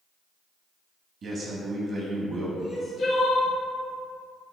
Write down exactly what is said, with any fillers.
Yes, I believe that you will. Please don't.